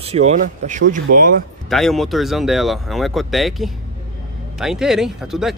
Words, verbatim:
Funciona, tá show de bola. Tá aí o motorzão dela, ó. É um Ecotec. Tá inteiro, hein? Tá tudo aqui.